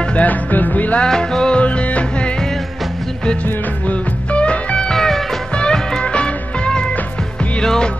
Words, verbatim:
That's 'cause we like holding hands and pitching woo. We don't